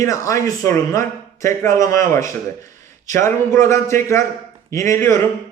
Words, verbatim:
Yine aynı sorunlar tekrarlamaya başladı. Çarımı buradan tekrar yineliyorum.